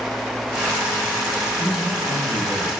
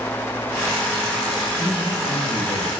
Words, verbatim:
Please come below.